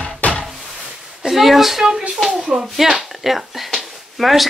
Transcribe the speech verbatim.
Zoveel filmpjes volgen. Ja, ja. Maar ze